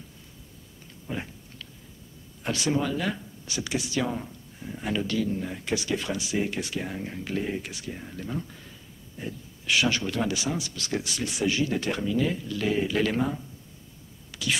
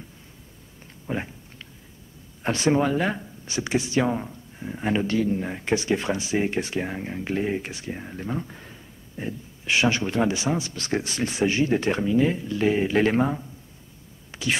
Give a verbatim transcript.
Voilà. À ce moment-là, cette question anodine, qu'est-ce qui est français, qu'est-ce qui est anglais, qu'est-ce qui est allemand, change complètement de sens parce qu'il s'agit de déterminer l'élément qui